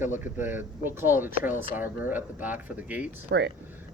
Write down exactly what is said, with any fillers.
to look at the, we'll call it a trellis arbor at the back for the gates. Right.